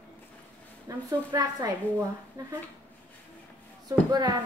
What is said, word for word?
น้ำซุปรากสายบัวนะคะสูตรโบราณ